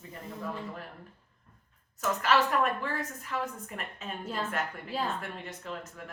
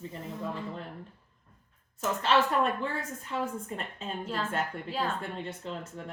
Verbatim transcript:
beginning mm-hmm. of Gone with the Wind. So I was, I was kind of like, where is this? How is this going to end yeah. exactly? Because yeah. then we just go into the next.